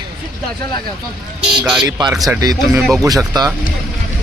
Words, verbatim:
गाडी पार्कसाठी तुम्ही बघू शकता.